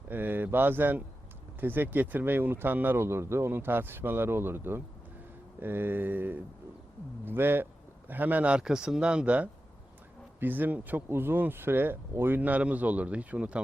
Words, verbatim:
Ee, bazen tezek getirmeyi unutanlar olurdu. Onun tartışmaları olurdu. Ee, ve hemen arkasından da bizim çok uzun süre oyunlarımız olurdu. Hiç unutamam.